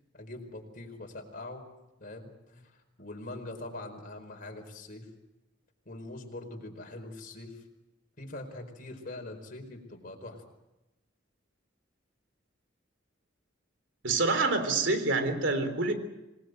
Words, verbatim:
اجيب بطيخ واسقعه، فاهم؟ والمانجا طبعا اهم حاجة في الصيف، والموز برضو بيبقى حلو في الصيف. في فاكهة كتير فعلا صيفي بتبقى تحفة. الصراحه انا في الصيف يعني انت الكل